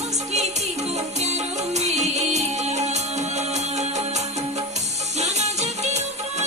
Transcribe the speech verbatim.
(no speech)